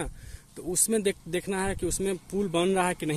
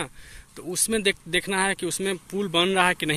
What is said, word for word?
तो उसमें देख देखना है कि उसमें पुल बन रहा है कि नहीं।